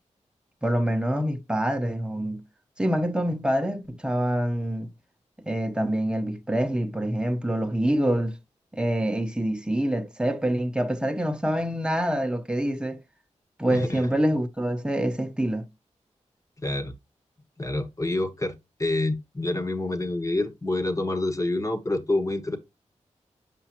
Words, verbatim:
Por lo menos mis padres, o, sí, más que todo mis padres escuchaban eh, también Elvis Presley, por ejemplo, los Eagles, eh, A C/D C, Led Zeppelin, que a pesar de que no saben nada de lo que dice, pues siempre les gustó ese, ese estilo. Claro, claro. Oye, Oscar, eh, yo ahora mismo me tengo que ir, voy a ir a tomar desayuno, pero estuvo muy interesante.